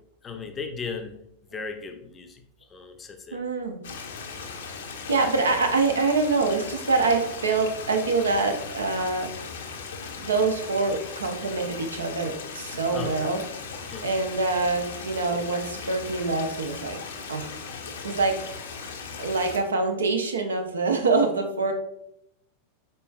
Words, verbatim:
I mean, they done very good with music um, since then. Mm. Yeah, but I, I, I don't know. It's just that I feel I feel that uh, those four complemented each other so Oh, well, yeah. and uh, you know, once Berkeley left, it was like, oh, it's like like a foundation of the of the four